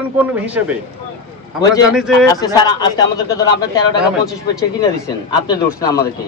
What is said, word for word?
কোন হিসেবে আমরা জানি যে আজকে স্যার আজকে আমাদেরকে ধর আপনি তেরো টাকা পঞ্চাশ পয়সা কিনে দিবেন আপনি ধরছেন আমাদেরকে